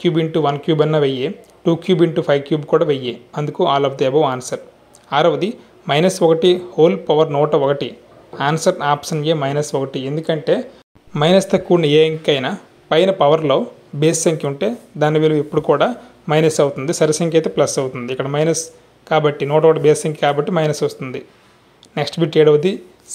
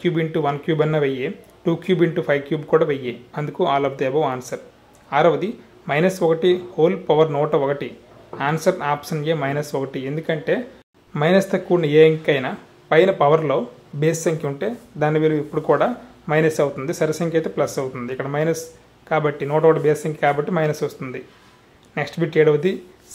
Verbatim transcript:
Cube into one cube అన్న వెయ్యే, two cube into five cube కూడా వెయ్యే. అందుకు all of the above answer. ఆరవది minus ఒకటి హోల్ పవర్ నూట ఒకటి. ఆన్సర్ ఆప్షన్ ఏ మైనస్ ఒకటి. ఎందుకంటే మైనస్తో కూడిన ఏ అంకె అయినా పైన పవర్లో బేస్ సంఖ్య ఉంటే దాని విలువ ఇప్పుడు కూడా మైనస్ అవుతుంది, సరి సంఖ్య అయితే ప్లస్ అవుతుంది. ఇక్కడ మైనస్ కాబట్టి నూట ఒకటి బేస్ సంఖ్య కాబట్టి మైనస్ వస్తుంది. నెక్స్ట్ బిట్ ఏడవది